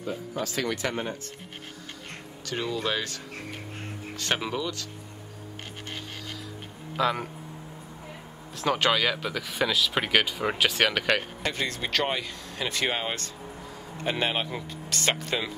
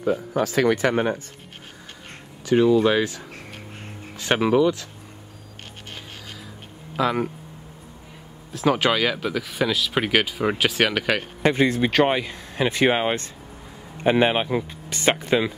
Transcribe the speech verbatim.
but that's taken me ten minutes to do all those seven boards. And it's not dry yet, but the finish is pretty good for just the undercoat. Hopefully these will be dry in a few hours, and then I can stack them